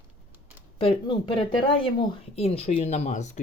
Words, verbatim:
ну, перетираємо іншою намазкою.